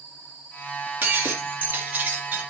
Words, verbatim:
(no speech)